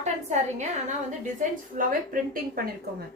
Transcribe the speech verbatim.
Cotton சாரீங்க, ஆனா வந்து designs ஃபுல்லாவே பிரிண்டிங் பண்ணிருக்கோங்க.